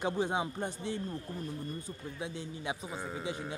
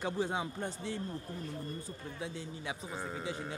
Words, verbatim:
Kabou est en place des nous comme nous sommes président des Nina, secrétaire général.